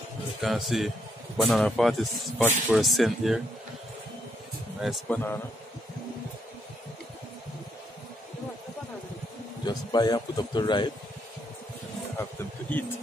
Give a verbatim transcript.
You can see banana forty percent here. Nice banana. Just buy and put up to ripe. Have them to eat.